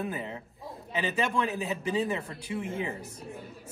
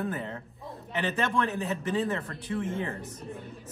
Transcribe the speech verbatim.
in there. And at that point, it had been in there for two years.